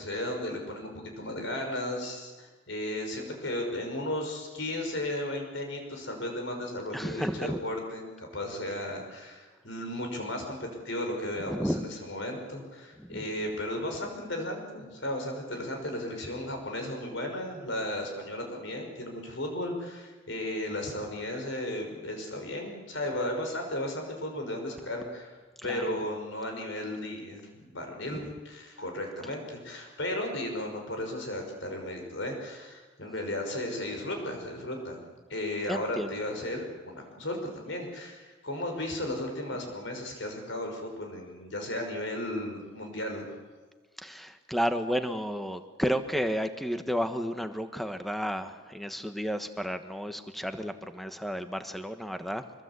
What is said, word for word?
sea, donde le ponen un poquito más de ganas. Eh, siento que en unos quince veinte añitos, tal vez de más desarrollo de dicho deporte, capaz sea mucho más competitivo de lo que veamos en este momento. Eh, pero es bastante interesante, o sea, bastante interesante. La selección japonesa es muy buena, la española también, tiene mucho fútbol. Eh, la estadounidense está bien, o sea, hay ba- bastante, bastante fútbol de donde sacar, Claro. pero no a nivel de varonil, correctamente. Pero di, no, no por eso se va a quitar el mérito de, en realidad se, se disfruta, se disfruta. Eh, ahora te Entiendo. iba a hacer una consulta también. ¿Cómo has visto las últimas promesas que ha sacado el fútbol, en- ya sea a nivel mundial? Claro, bueno, creo que hay que vivir debajo de una roca, ¿verdad? En estos días para no escuchar de la promesa del Barcelona, ¿verdad?